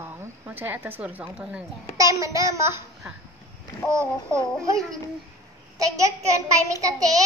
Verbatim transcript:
สองต้องใช้อัตราส่วนสองต่อหนึ่งเต็มเหมือนเดิมเหรอค่ะโอ้โหเฮ้ยจะเยอะเกินไปมิสเตอร์เจ